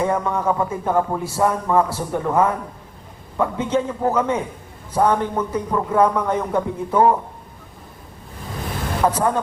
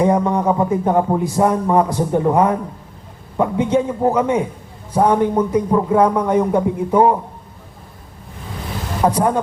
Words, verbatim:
Kaya mga kapatid na kapulisan, mga kasundaluhan, pagbigyan niyo po kami sa aming munting programa ngayong gabing ito. At sana